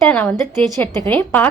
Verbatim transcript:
லைட்டாக நான் வந்து தேய்ச்சி எடுத்துக்கிறேன்.